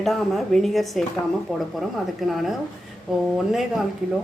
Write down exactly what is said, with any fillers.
விடாமல் வினிகர் சேர்க்காமல் போட போகிறோம். அதுக்கு நான் ஒன்றே கால் கிலோ